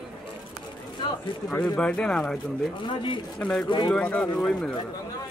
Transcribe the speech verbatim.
अभी बर्थडे ना भाई तुम देख ना जी, मेरे को भी लोएंगा वही मिलेगा।